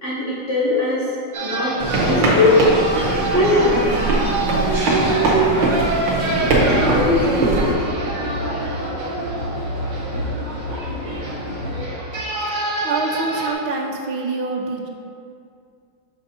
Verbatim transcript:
and it tells us not to slow down while running. What do you think? Also, sometimes failure teach